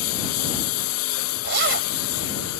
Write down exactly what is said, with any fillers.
(no speech)